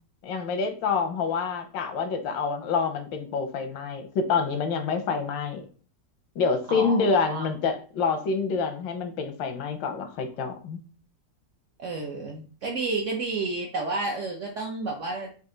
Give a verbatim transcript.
ยังไม่ได้จองเพราะว่ากะว่าเดี๋ยวจะเอารอมันเป็นโปรไฟไหม้คือตอนนี้มันยังไม่ไฟไหม้เดี๋ยวอ๋อสิ้นเดือนมันจะรอสิ้นเดือนให้มันเป็นไฟไหม้ก่อนแล้วค่อยจองเออก็ดีก็ดีแต่ว่าเออก็ต้องแบบว่า